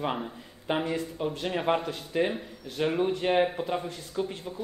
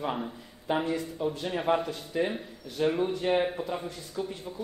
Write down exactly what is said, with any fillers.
Tam jest olbrzymia wartość w tym, że ludzie potrafią się skupić wokół